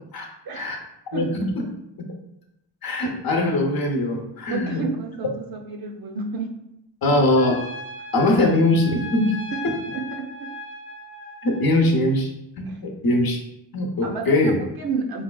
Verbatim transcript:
عارف الأغنية دي اه. ممكن يكون صوته سمير البنوني. اه اه. عامة يمشي. يمشي يمشي. يمشي. عامة احنا اوكي. ممكن